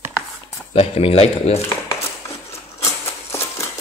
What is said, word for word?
Đây thì mình lấy thử nha.